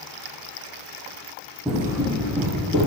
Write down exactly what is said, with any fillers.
(no speech)